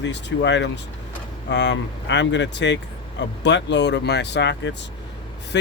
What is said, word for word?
these two items. Um, I'm going to take a buttload of my sockets,